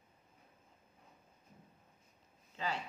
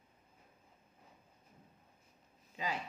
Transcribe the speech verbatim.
Rồi,